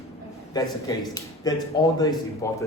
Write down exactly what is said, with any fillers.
That's the case. That's all that is important.